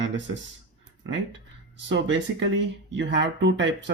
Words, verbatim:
analysis, right? So basically you have two types of